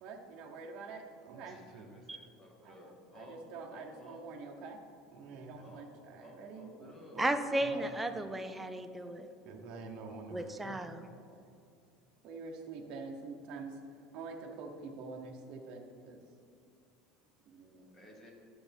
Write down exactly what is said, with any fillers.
What? You're not worried about it? Okay. I just don't, I just want to warn you, okay? You don't flinch. All right, ready? I seen the other way how they do it. With child. Well, you were sleeping, and sometimes I don't like to poke people when they're sleeping, because